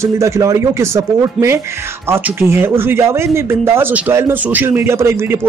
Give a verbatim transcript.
पसंदीदा खिलाड़ियों के सपोर्ट में आ चुकी हैं। उर्फी जावेद ने बिंदास स्टाइल में सोशल मीडिया पर एक वीडियो